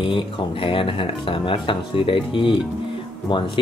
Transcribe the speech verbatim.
นี้ของแท้นะฮะสามารถสั่งซื้อได้ที่มอน